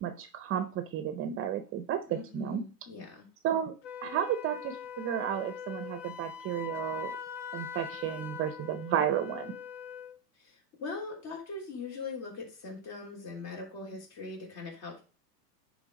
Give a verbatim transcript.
much complicated than viruses. That's good to know. Mhm. Yeah. So, how do doctors figure out if someone has a bacterial infection versus a viral one? Well, doctors usually look at symptoms and medical history to kind of help